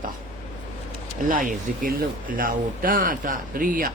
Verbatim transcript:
တာအလရဲ့ဇိကင်လို့အလာကိုတန်အတာသရိယ